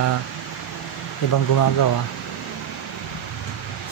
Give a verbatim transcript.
uh, ibang gumagawa.